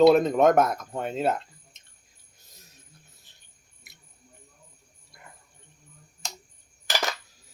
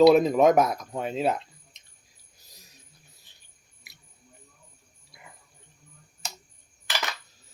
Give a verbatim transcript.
โลละหนึ่งร้อยบาทกับหอยนี่แหละ